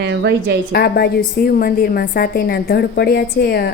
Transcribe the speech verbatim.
વહી જાય છે। આ બાજુ શિવ મંદિરમાં સાતેના ધડ પડ્યા છે